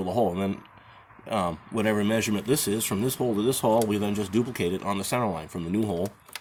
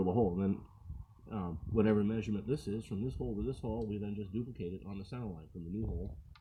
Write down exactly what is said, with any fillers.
the hole. And then um, whatever measurement this is, from this hole to this hole, we then just duplicate it on the center line from the new hole